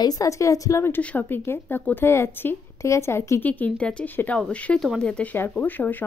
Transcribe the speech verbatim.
Guys আজকে যাচ্ছিলাম একটু শপিং এ, তা কোথায় যাচ্ছি ঠিক আছে আর কি কি কিনতে যাচ্ছি সেটা অবশ্যই তোমাদের সাথে শেয়ার করবো। সবাই